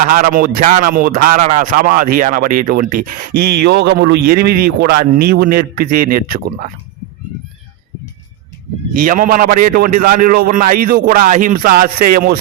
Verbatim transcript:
ఆహారము, ధ్యానము, ధారణ, సమాధి అనబడేటువంటి ఈ యోగములు ఎనిమిది కూడా నీవు నేర్పితే నేర్చుకున్నాను. యమమనబడేటువంటి దానిలో ఉన్న ఐదు కూడా అహింస, అస్సేయము,